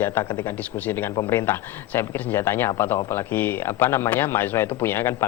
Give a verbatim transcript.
senjata ketika diskusi dengan pemerintah. Saya pikir senjatanya apa, atau apalagi apa namanya mahasiswa itu punya kan